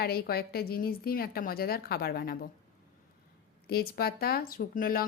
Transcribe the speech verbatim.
আর এই কয়েকটা জিনিস দিয়ে আমি একটা মজাদার খাবার বানাবো। তেজপাতা, শুকনো লঙ্কা,